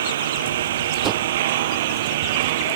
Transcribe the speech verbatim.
(no speech)